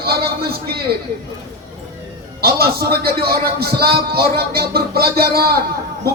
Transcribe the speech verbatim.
orang miskin. Allah suruh jadi orang Islam, orang yang berpelajaran.